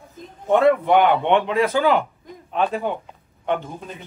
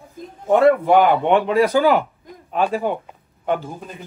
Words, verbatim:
अरे वाह बहुत बढ़िया। सुनो आज देखो अब धूप निकली